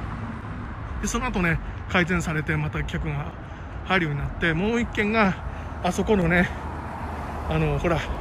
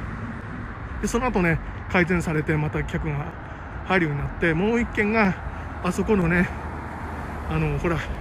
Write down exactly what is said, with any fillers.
でその後ね、改善されてまた客が入るようになって、もう一軒があそこのね、あのほら